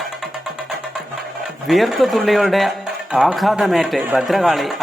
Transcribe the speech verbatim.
വിയർപ്പ് തുള്ളികളുടെ ആഘാതമേറ്റ് ഭദ്രകാളി